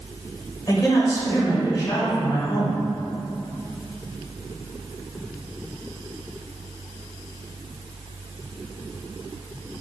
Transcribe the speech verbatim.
I cannot spare my dear child from my home.